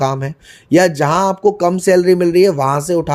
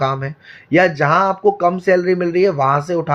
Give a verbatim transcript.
काम है, या जहाँ आपको कम सैलरी मिल रही है वहाँ से उठा